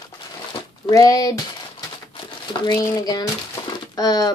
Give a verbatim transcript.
red, green again, uh,